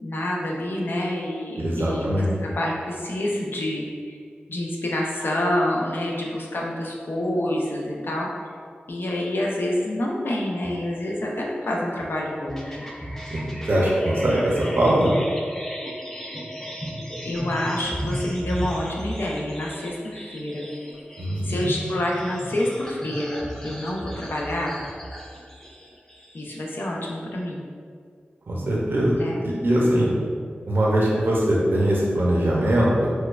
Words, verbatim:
nada ali, né, e e você Exatamente. trabalha precisa de de inspiração, né, de buscar muitas coisas e tal, e aí às vezes não tem, né, e às vezes até não faz um trabalho bom, né. Sim. Você acha que consegue essa pausa? Eu acho que você me deu uma ótima ideia, na sexta-feira. Se eu Uhum. estipular que na sexta-feira eu não vou trabalhar, isso vai ser ótimo para mim, Com certeza. né. E e assim, uma vez que você tem esse planejamento